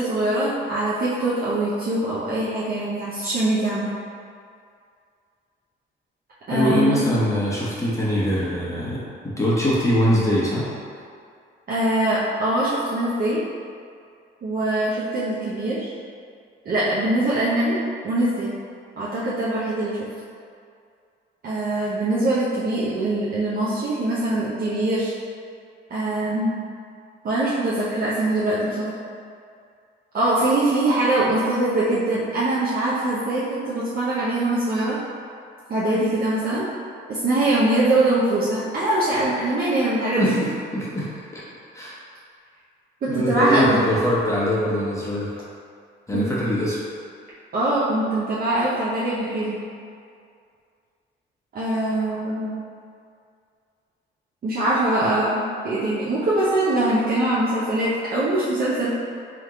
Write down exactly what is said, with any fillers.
صغيرة على تيك توك أو يوتيوب أو أي حاجة يعني على السوشيال ميديا عامةً. حلو، إيه آآ مثلًا شُفتيه تاني غير أنتِ قُلتِ شُفتِ Wednesday صح؟ آآ آه شُفت Wednesday وشُفت الكبير، لأ بالنسبة للأجنبي Wednesday أعتقد ده الوحيد اللي شُفته. آآ بالنسبة للكبي لل المصري في مثلًا الكبير، آمم هو أنا مش متذكرة أسامي دلوقتي بصراحة. آه في في حاجة مرتبطة جدًا أنا مش عارفة إزاي كنت باتفرّج عليها وأنا صغيرة، في إعدادي كده مثلًا، اسمها يوميات زوجة مفروسة، أنا مش ع أنا مالي أنا بالحاجات دي. كنت أنا متابعاها تقريبًا أوي. كنت باتفرّج عليه برضه وأنا صغير، يعني كنت فاكر الاسم. آه كنت متابعاها أوي في إعدادي إبتدائي. آآ مش عارفة بقى في إيه تاني، ممكن مثلًا لو هنتكلم عن مسلسلات أو مش مسلسل